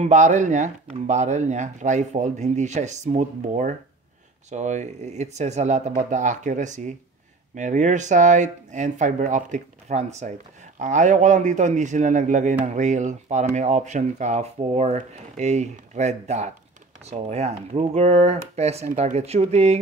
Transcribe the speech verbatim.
Yung barrel niya, yung barrel niya, rifled, hindi siya smooth bore. So, it says a lot about the accuracy. May rear sight and fiber optic front sight. Ang ayaw ko lang dito, hindi sila naglagay ng rail para may option ka for a red dot. So, ayan. Ruger, Pest and Target Shooting.